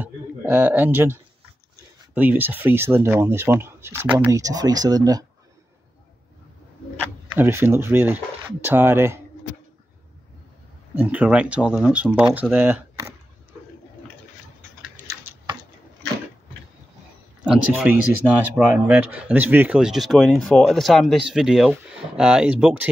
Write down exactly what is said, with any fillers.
uh, engine. I believe it's a three cylinder on this one, so it's a one litre three cylinder. Everything looks really tidy and correct, all the nuts and bolts are there. Antifreeze is nice, bright and red, and this vehicle is just going in for, at the time of this video, uh, it's booked